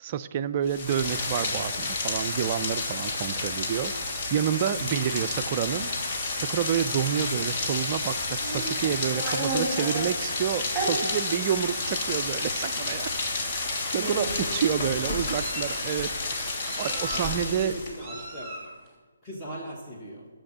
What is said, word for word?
Sasuke'nin böyle dövmesi var boğazında falan. Yılanları falan kontrol ediyor. Yanında beliriyor Sakura'nın. Sakura böyle donuyor, böyle soluna bakacak. Sasuke'ye böyle kafasını çevirmek istiyor. Sasuke bir yumruk çakıyor böyle Sakura'ya. Sakura uçuyor böyle uzaklara. Evet. O sahnede kız hala seviyor.